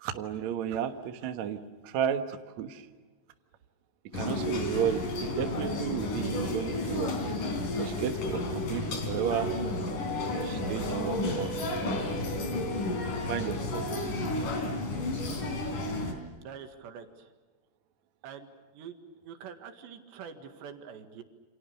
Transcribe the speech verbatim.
So you know, when you have patience and you try to push, it can also be rewarded. Definitely with it, you're going to be rewarded because you get to complete whatever stage you find yourself. That is correct. And you you can actually try different ideas.